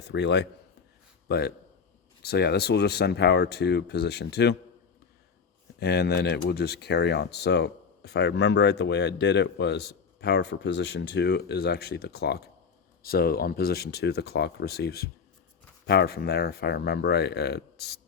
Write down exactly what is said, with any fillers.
relay. But so yeah, this will just send power to position two, and then it will just carry on. So if I remember right, the way I did it was power for position two is actually the clock. So on position two, the clock receives power from there. If I remember right, it's